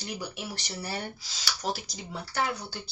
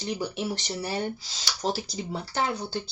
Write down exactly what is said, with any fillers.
équilibre émotionnel, votre équilibre mental, votre